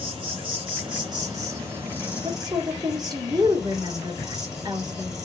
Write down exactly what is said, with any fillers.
What sort of things do you remember, Elsie?